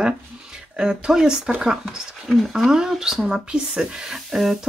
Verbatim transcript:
To jest taka... To jest taki inny, a, tu są napisy. To